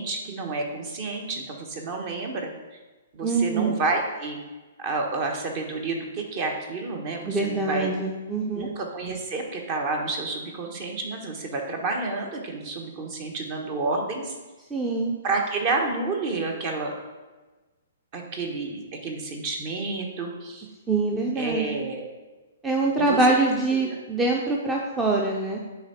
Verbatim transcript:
que não é consciente, então você não lembra, você não Uhum. vai ter a a sabedoria do que que é aquilo, né, você não vai Verdade. Uhum. nunca conhecer, porque está lá no seu subconsciente, mas você vai trabalhando aquele subconsciente dando ordens, Sim. para que ele anule aquela aquele aquele sentimento. Sim, verdade. Eh, É um e você trabalho de precisa dentro para fora, né.